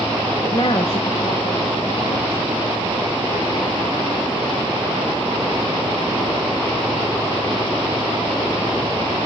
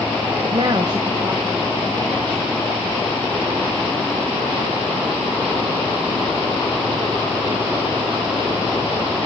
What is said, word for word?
Now she can talk.